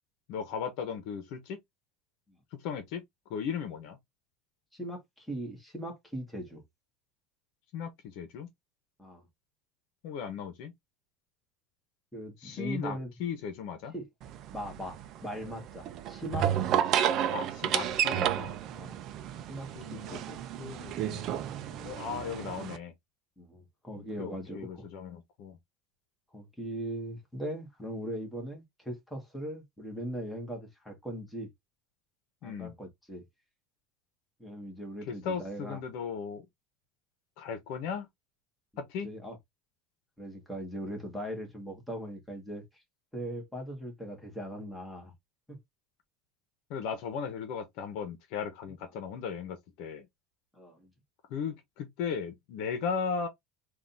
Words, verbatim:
너 가봤다던 그 술집? 숙성횟집? 그 이름이 뭐냐? 시마키, 시마키 제주. 시나키 제주? 아, 어, 왜 안 나오지? 그 네이버에 시나키 제주 맞아? 시, 마, 마, 말 맞자. 시마키, 시나키. 시마키. 계시죠? 아, 여기 나오네. 어, 거기여가지고 이걸 저장해놓고. 거기인데 그럼 우리 이번에 게스트하우스를 우리 맨날 여행 가듯이 갈 건지 안 갈 음. 건지. 왜냐면 이제 우리도 이제 게스트하우스 나이가 근데도 갈 거냐? 파티? 이제 아 그러니까 이제 우리도 나이를 좀 먹다 보니까 이제 때 빠져줄 때가 되지 않았나. 근데 나 저번에 제주도 갔을 때 한번 계야를 가긴 갔잖아. 혼자 여행 갔을 때. 어. 그, 그때 내가